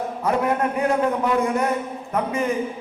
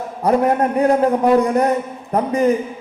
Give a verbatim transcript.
அருமையான நீலம்பகம் அவர்களே, தம்பி